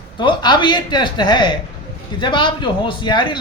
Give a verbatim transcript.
तो अब ये टेस्ट है कि जब आप जो होशियारी